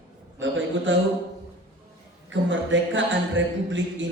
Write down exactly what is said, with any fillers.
Bapak Ibu tahu kemerdekaan Republik